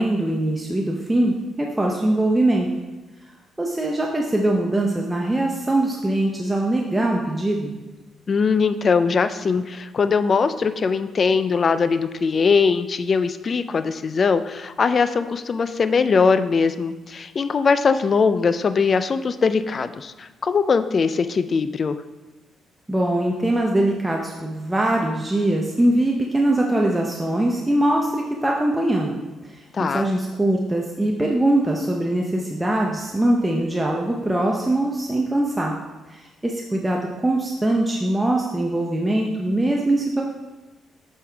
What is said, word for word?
do início e do fim reforça o envolvimento. Você já percebeu mudanças na reação dos clientes ao negar um pedido? Hum, então, já sim. Quando eu mostro que eu entendo o lado ali do cliente e eu explico a decisão, a reação costuma ser melhor mesmo. Em conversas longas sobre assuntos delicados, como manter esse equilíbrio? Bom, em temas delicados por vários dias, envie pequenas atualizações e mostre que está acompanhando. Tá. Mensagens curtas e perguntas sobre necessidades mantêm o diálogo próximo sem cansar. Esse cuidado constante mostra envolvimento mesmo em situações